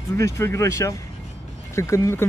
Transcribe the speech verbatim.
двести килограмм.